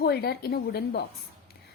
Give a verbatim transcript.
holder in a wooden box.